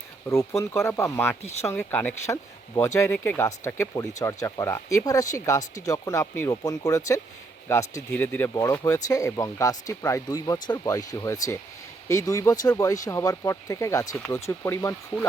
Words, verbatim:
রোপণ করা বা মাটির সঙ্গে কানেকশান বজায় রেখে গাছটাকে পরিচর্যা করা। এবার আসি গাছটি যখন আপনি রোপণ করেছেন, গাছটি ধীরে ধীরে বড় হয়েছে এবং গাছটি প্রায় দুই বছর বয়সী হয়েছে। এই দুই বছর বয়সী হওয়ার পর থেকে গাছে প্রচুর পরিমাণ ফুল